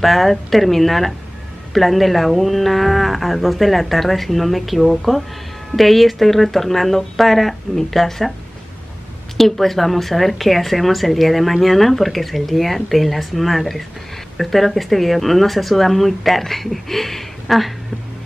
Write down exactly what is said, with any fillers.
Va a terminar plan de la una a dos de la tarde si no me equivoco. De ahí estoy retornando para mi casa. Y pues vamos a ver qué hacemos el día de mañana, porque es el día de las madres. Espero que este video no se suba muy tarde. Ah,